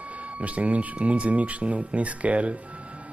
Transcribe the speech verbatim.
Mas tenho muitos, muitos amigos que não, nem sequer